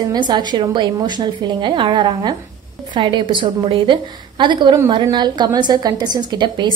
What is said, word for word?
இதுமே சாக்ஷி ரொம்ப emotional feeling ஆகி அழறாங்க. ஃப்ரைடே எபிசோட் முடியுது. அதுக்கப்புறம் மறுநாள் கமல் சார் கண்டஸ்டன்ஸ் கிட்ட பேச